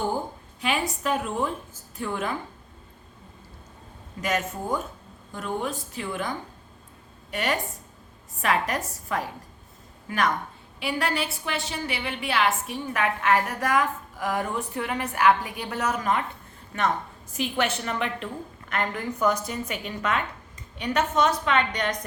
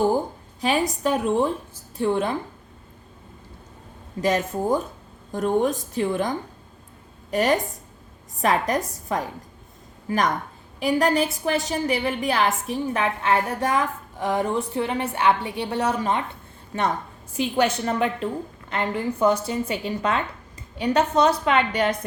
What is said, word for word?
So, hence the Rolle's theorem, therefore, Rolle's theorem is satisfied. Now, in the next question, they will be asking that either the uh, Rolle's theorem is applicable or not. Now, see question number two. I am doing first and second part. In the first part, they are saying